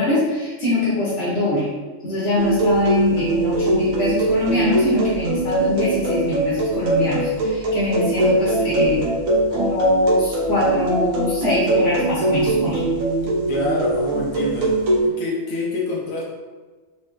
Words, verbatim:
sino que cuesta el doble. Entonces ya no está en, en ocho mil pesos colombianos, sino que viene estando en dieciséis mil pesos colombianos, que viene siendo pues eh, unos cuatro o seis dólares más o menos. Claro, entiendo. ¿Qué, qué, qué contrato?